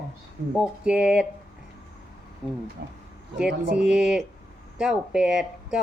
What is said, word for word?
หกเจ็ดเจ็ดสี่เก้าแปดเก้า